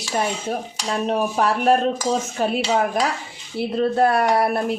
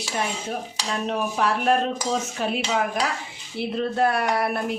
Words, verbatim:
ಇಷ್ಟ ಆಯಿತು. ನಾನು ಪಾರ್ಲರ್ ಕೋರ್ಸ್ ಕಲಿಯುವಾಗ ಇದ್ರದ ನಮಗೆ